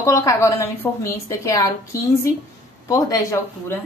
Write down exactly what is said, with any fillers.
Vou colocar agora na minha forminha. Esse daqui é aro quinze por dez de altura.